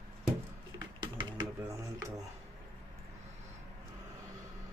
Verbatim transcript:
el pegamento.